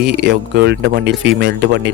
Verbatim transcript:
ഈ ഗേളിൻ്റെ വണ്ടിയിൽ ഫീമെയിലിൻ്റെ വണ്ടിയിൽ